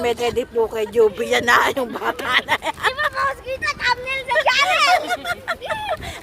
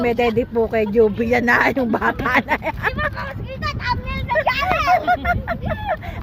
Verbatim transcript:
May ready po kay Joby yan na yung bata na yan. Di ba, Boss? Kita thumbnail sa channel!